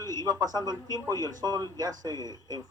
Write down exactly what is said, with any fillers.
iba pasando el tiempo y el sol ya se